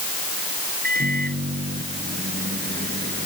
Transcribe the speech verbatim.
(no speech)